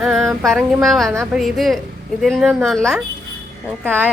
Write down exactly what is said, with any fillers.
പറങ്കിമാവാണ്. അപ്പോൾ ഇത് ഇതിൽ നിന്നുള്ള കായ